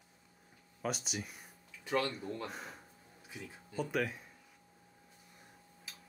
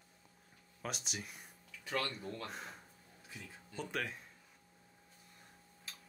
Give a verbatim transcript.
맛있지? 들어가는 게 너무 많다. 그니까. 어때?